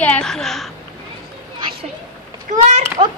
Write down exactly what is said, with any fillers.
Come on.